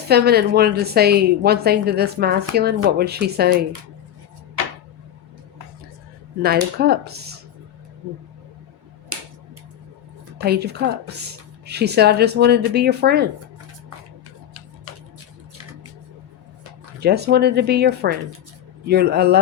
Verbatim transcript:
feminine wanted to say one thing to this masculine, what would she say? Knight of Cups. Page of Cups. She said, I just wanted to be your friend. Just wanted to be your friend. You're a love.